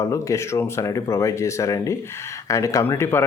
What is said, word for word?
వాళ్ళు guest rooms అనేవి provide చేశారండి. అండ్ కమ్యూనిటీ పరంగా